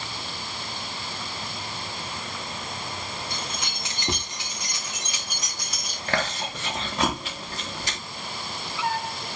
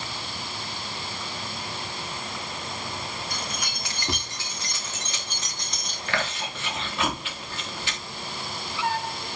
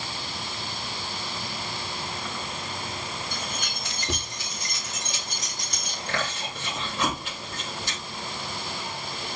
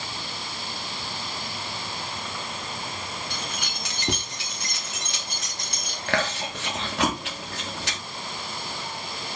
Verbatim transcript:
(no speech)